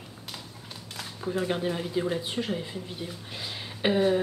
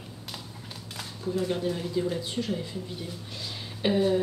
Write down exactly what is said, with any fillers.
Vous pouvez regarder ma vidéo là-dessus, j'avais fait une vidéo. Euh,